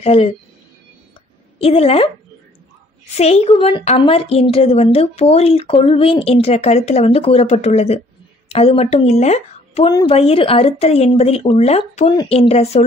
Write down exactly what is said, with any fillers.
இதில் செய்குவன் அமர் என்றது வந்து போரில் கொள்வேன் என்ற கருத்தில் வந்து கூறப்பட்டுள்ளது. அது மட்டும் இல்லை, புன் வயிறு அறுத்தல் என்பதில் உள்ள புன் என்ற சொல்